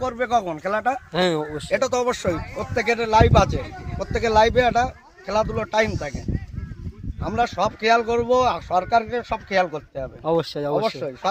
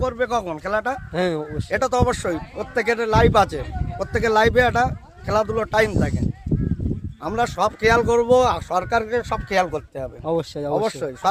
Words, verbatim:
করবে কখন খেলাটা? হ্যাঁ এটা তো অবশ্যই প্রত্যেকের লাইভ আছে, প্রত্যেকের লাইভে একটা খেলাধুলোর টাইম থাকে। আমরা সব খেয়াল করবো, আর সরকারকে সব খেয়াল করতে হবে অবশ্যই অবশ্যই।